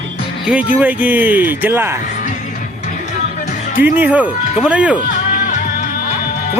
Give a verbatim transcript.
Kiwe-kiwe ki jelas. Gini ho, kemana yuk?